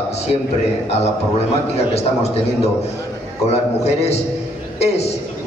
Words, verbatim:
Siempre a la problemática que estamos teniendo con las mujeres es